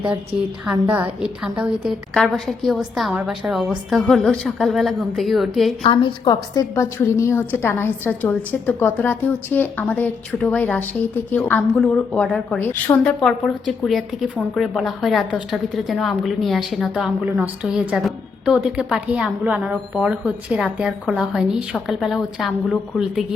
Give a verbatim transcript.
তার যে ঠান্ডা, এই ঠান্ডা ওয়েদারে কার বাসার কি অবস্থা, আমার বাসার অবস্থা হলো সকালবেলা ঘুম থেকে উঠে আমি ককসেট বা ছুরি নিয়ে হচ্ছে টানা হেঁচড়া চলছে। তো গত রাতে হচ্ছে আমাদের এক ছোট ভাই রাজশাহী থেকে আমগুলো অর্ডার করে, সন্ধ্যার পরপর হচ্ছে কুরিয়ার থেকে ফোন করে বলা হয় রাত দশটার ভিতরে যেন আমগুলো নিয়ে আসে, না তো আমগুলো নষ্ট হয়ে যাবে। তো ওদেরকে পাঠিয়ে আমগুলো আনার পর হচ্ছে রাতে আর খোলা হয়নি, সকালবেলা হচ্ছে আমগুলো খুলতে গিয়ে